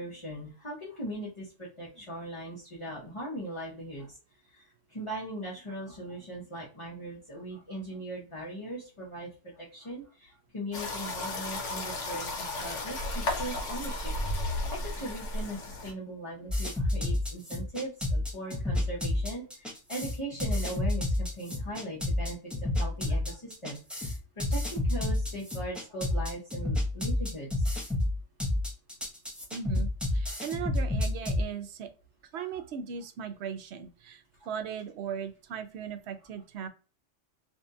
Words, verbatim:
Erosion. How can communities protect shorelines without harming livelihoods? Combining natural solutions like mangroves with engineered barriers provides protection. Community involvement in restoration projects ensures ownership. Ecotourism and sustainable livelihood creates incentives for conservation. Education and awareness campaigns highlight the benefits of healthy ecosystems. Protecting coasts safeguards both lives and livelihoods. Mhm. And another area is climate induced migration. Flooded or typhoon affected